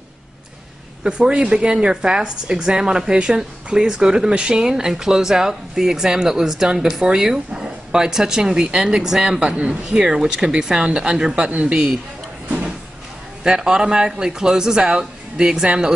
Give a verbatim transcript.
Before you begin your FAST exam on a patient, please go to the machine and close out the exam that was done before you by touching the End Exam button here, which can be found under button B. That automatically closes out the exam that was